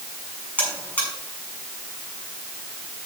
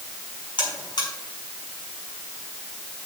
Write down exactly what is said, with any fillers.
(no speech)